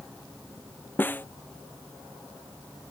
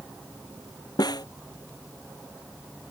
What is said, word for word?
(no speech)